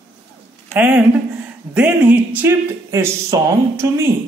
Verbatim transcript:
And then he chipped a song to me.